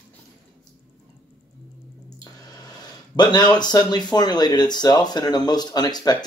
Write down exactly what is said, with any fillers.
But now it suddenly formulated itself, and in a most unexpected